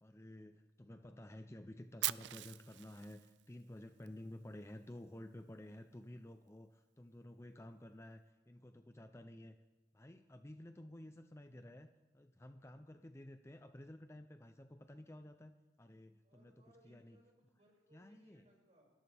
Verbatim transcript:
अरे तुम्हें पता है कि अभी कितना सारा प्रोजेक्ट करना है। तीन प्रोजेक्ट पेंडिंग में पड़े हैं, दो होल्ड पे पड़े हैं, तुम ही लोग हो। तुम दोनों को ही काम करना है। इनको तो कुछ आता नहीं है। भाई अभी के लिए तुमको ये सब सुनाई दे रहा है। अ, हम काम करके दे देते हैं अप्रेजल के टाइम पे भाई साहब को पता नहीं क्या हो जाता है। अरे तुमने तो कुछ और किया नहीं। इनका तो कुछ भाई वर्क क्या है ये? नहीं है ढंग का।